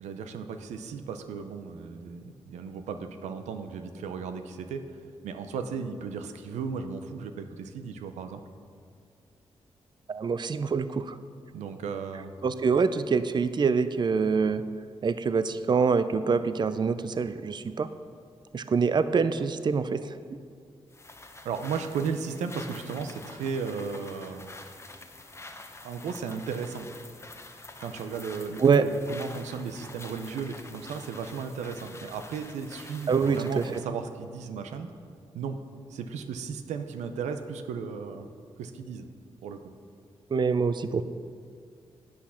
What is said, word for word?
J'allais dire, je ne sais même pas qui c'est, si, parce que bon, euh, il y a un nouveau pape depuis pas longtemps, donc j'ai vite fait regarder qui c'était. Mais en soi, tu sais, il peut dire ce qu'il veut, moi je m'en fous, je vais pas écouter ce qu'il dit, tu vois, par exemple. Ah, moi aussi, pour le coup. Donc, euh, Je pense que ouais, tout ce qui est actualité avec, euh, avec le Vatican, avec le pape, les cardinaux, tout ça, je, je suis pas. Je connais à peine ce système en fait. alors moi je connais le système parce que justement c'est très... euh, En gros, c'est intéressant. Quand tu regardes euh, le- Ouais, comment fonctionnent les systèmes religieux, les trucs comme ça, c'est vachement intéressant. Après, tu sais, ah suivre oui, oui, tout vraiment à pour fait. savoir ce qu'ils disent, machin, non. C'est plus le système qui m'intéresse plus que, le, que ce qu'ils disent, pour le coup. Mais moi aussi, pour.